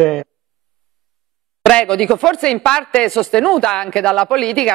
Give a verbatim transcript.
Prego, dico, forse in parte sostenuta anche dalla politica.